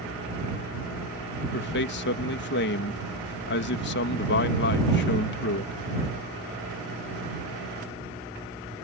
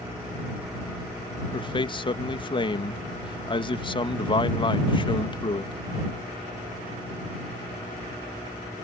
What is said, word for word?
Her face suddenly flamed, as if some divine light shone through it.